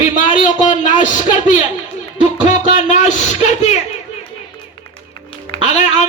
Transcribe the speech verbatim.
बीमारियों को नाश करती है, दुखों का नाश करती है। अगर